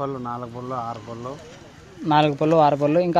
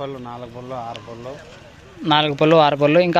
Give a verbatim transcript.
పళ్ళు నాలుగు పళ్ళు ఆరు పళ్ళు నాలుగు పళ్ళు ఆరు పళ్ళు ఇంకా